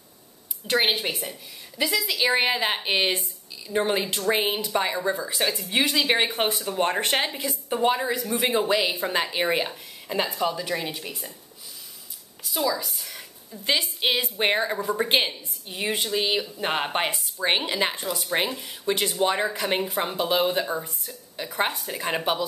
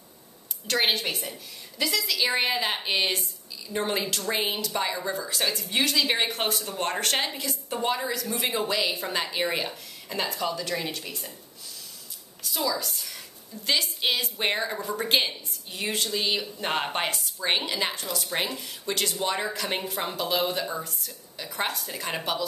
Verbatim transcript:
drainage basin. This is the area that is normally drained by a river. So it's usually very close to the watershed because the water is moving away from that area, and that's called the drainage basin. Source. This is where a river begins, usually uh, by a spring, a natural spring, which is water coming from below the Earth's crust, and it kind of bubbles